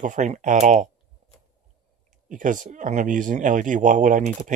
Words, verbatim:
the frame at all. Because I'm going to be using L E D. Why would I need to paint